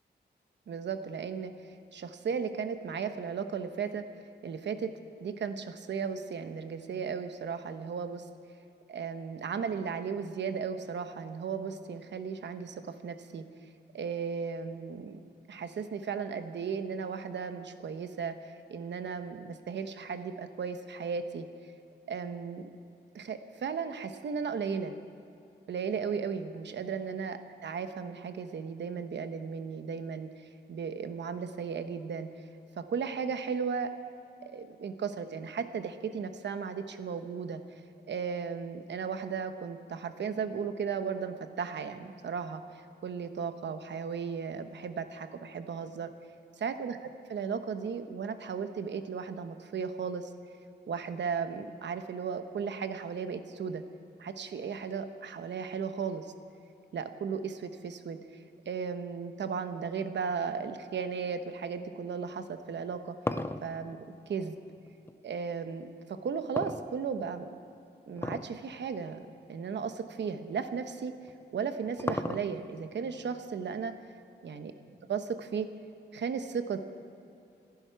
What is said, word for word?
بالضبط، لإن الشخصية اللي كانت معايا في العلاقة اللي فاتت اللي فاتت دي كانت شخصية بُص يعني نرجسية أوي بصراحة، اللي هو بُص آمم، عمل اللي عليه وزيادة أوي بصراحة، اللي هو بُص ما يخلّيش عندي ثقة في نفسي، آمم، حسسني فعلًا قد إيه إن أنا واحدة مش كويسة، إن أنا ما استاهلش حد يبقى كويس في حياتي، آمم، خ فعلًا حسسني إن أنا قليلة. قليلة أوي، أوي، مش قادرة إن أنا أتعافى من حاجة زي دي، دايمًا بيقلل منّي، دايمًا بمعاملة سيئة جدًا، فكل حاجة حلوة آآ انكسرت، يعني حتى ضحكتي نفسها ما عادتش موجودة، آمم، أنا واحدة كنت حرفيًا زي ما بيقولوا كده وردة مفتحة يعني بصراحة، كُلّي طاقة وحيوية، باحب أضحك وباحب أهزر، ساعة ما دخلت في العلاقة دي وأنا اتحولت بقيت لواحدة مطفية خالص، واحدة م عارف اللي هو كل حاجة حواليّا بقت سودا، ما عادش في أي حاجة حواليّا حلوة خالص، لأ كلّه أسود في أسود، آمم، طبعًا ده غير بقى الخيانات والحاجات دي كلّها اللي حصلت في العلاقة، فكذب، آمم، فكلّه خلاص كلّه بقى ما عادش في حاجة إن أنا أثق فيها، لا في نفسي ولا في الناس اللي حواليّا، إذا كان الشخص اللي أنا يعني كنت باثق فيه خان الثقة